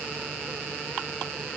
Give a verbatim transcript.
(no speech)